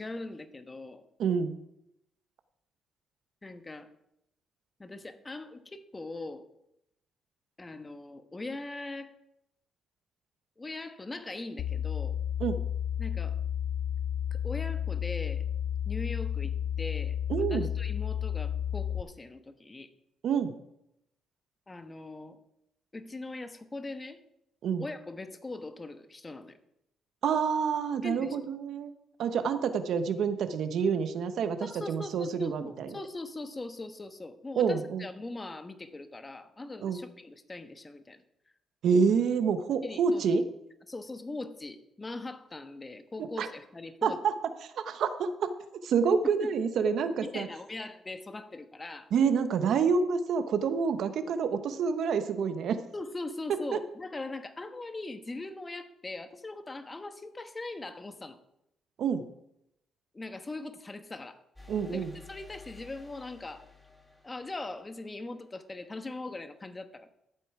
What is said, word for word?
うんだけど、うん、なんか私あ結構あの親親と仲いいんだけど、うん、なんか親子でニューヨーク行って、うん、私と妹が高校生の時に、うん、あのうちの親そこでね、うん、親子別行動を取る人なのよ。ああ、なるほどね。あ、じゃああんたたちは自分たちで自由にしなさい、私たちもそうするわみたいな。そうそうそうそうそうそうそう。もう私たちはモマ見てくるから、あんたたちショッピングしたいんでしょみたいな。ええー、もうほ放置？そうそう放置。マンハッタンで高校生ふたり放置。すごくない？それなんかさ。みたいな親で育ってるから。えー、なんかライオンがさ子供を崖から落とすぐらいすごいね。そうそうそうそう。だからなんかあんまり自分の親って私のことはなんかあんま心配してないんだと思ってたの。うん。なんかそういうことされてたから。うんうん、でそれに対して自分もなんかあじゃあ別に妹とふたりで楽しもうぐらいの感じだったから。